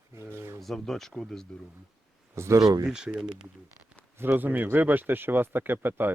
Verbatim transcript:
завдати шкоди здоров'ю. Здоров'ю. Більше я не буду. Зрозумів. Вибачте, що вас таке питаю.